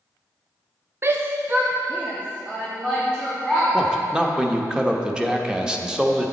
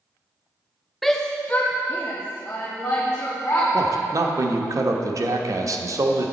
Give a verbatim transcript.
mister Penis, I'd like to rock. Oh, not when you cut up the jackass and sold it